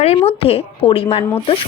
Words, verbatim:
এর মধ্যে পরিমাণ মতো